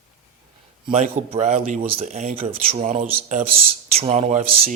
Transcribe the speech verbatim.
Michael Bradley was the anchor of Toronto's F- Toronto F C.